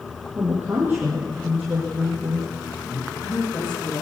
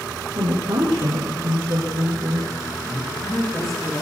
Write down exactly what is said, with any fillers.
On the contrary, enjoy one thing, I